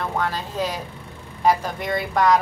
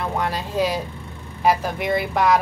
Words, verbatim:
I want to hit at the very bottom